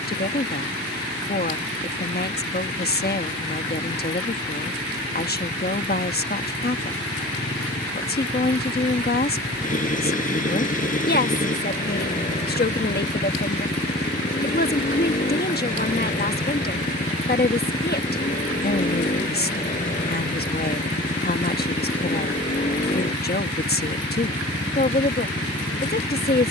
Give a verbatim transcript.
together then. For if the man's boat has sailed and I get him to Liverpool, I shall go by a Scotch packet. What's he going to do in Glasgow? Is he good? Yes, said Peter, stroking the leaf with her finger. It was in great danger one night last winter, but it escaped. Very nearly stolen out his way. How much he was put out. I think Joe could see it too. Well, Wilbur, as if to say